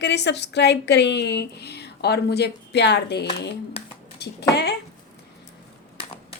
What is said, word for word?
करें, सब्सक्राइब करें और मुझे प्यार दें, ठीक है।